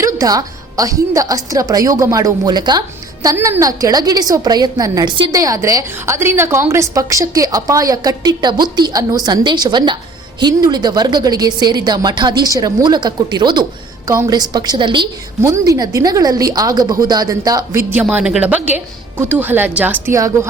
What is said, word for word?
ವಿರುದ್ಧ ಅಹಿಂದ ಅಸ್ತ್ರ ಪ್ರಯೋಗ ಮಾಡೋ ಮೂಲಕ ತನ್ನನ್ನ ಕೆಳಗಿಳಿಸೋ ಪ್ರಯತ್ನ ನಡೆಸಿದ್ದೇ ಆದ್ರೆ ಅದರಿಂದ ಕಾಂಗ್ರೆಸ್ ಪಕ್ಷಕ್ಕೆ ಅಪಾಯ ಕಟ್ಟಿಟ್ಟ ಬುತ್ತಿ ಅನ್ನೋ ಸಂದೇಶವನ್ನ ಹಿಂದುಳಿದ ವರ್ಗಗಳಿಗೆ ಸೇರಿದ ಮಠಾಧೀಶರ ಮೂಲಕ ಕೊಟ್ಟಿರೋದು ಕಾಂಗ್ರೆಸ್ ಪಕ್ಷದಲ್ಲಿ ಮುಂದಿನ ದಿನಗಳಲ್ಲಿ ಆಗಬಹುದಾದಂತ ವಿದ್ಯಮಾನಗಳ ಬಗ್ಗೆ ಕುತೂಹಲ ಜಾಸ್ತಿಯಾಗೋ